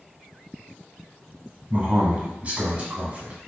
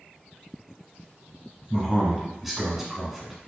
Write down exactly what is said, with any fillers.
Muhammad is God's prophet.